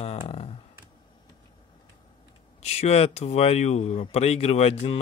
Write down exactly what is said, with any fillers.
А, чё я творю? Проигрываю один